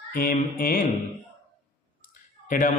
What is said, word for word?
M N, এটা